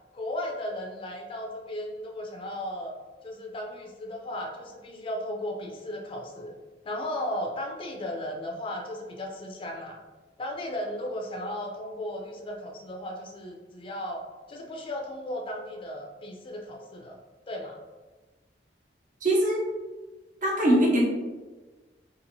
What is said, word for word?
国外的人来到这边，如果想要就是当律师的话，就是必须要透过笔试的考试。然后当地的人的话，就是比较吃香啦。当地人如果想要通过律师的考试的话，就是只要就是不需要通过当地的笔试的考试了，对吗？其实大概有一点